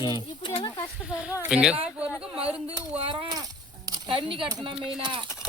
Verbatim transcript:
மருந்து உரம் தண்ணி கட்டணும் மெயினா.